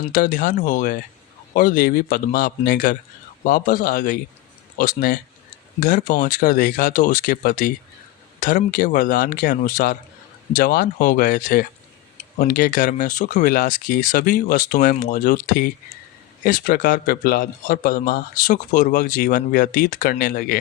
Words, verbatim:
अंतर्ध्यान हो गए और देवी पद्मा अपने घर वापस आ गई। उसने घर पहुंचकर देखा तो उसके पति धर्म के वरदान के अनुसार जवान हो गए थे। उनके घर में सुख विलास की सभी वस्तुएं मौजूद थी। इस प्रकार पिप्पलाद और पद्मा सुखपूर्वक जीवन व्यतीत करने लगे।